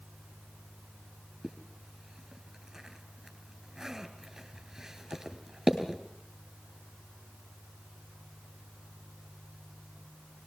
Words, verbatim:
(no speech)